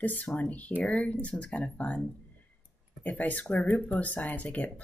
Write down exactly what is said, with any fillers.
this one here, this one's kind of fun. If I square root both sides, I get